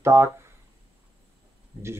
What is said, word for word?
tak, když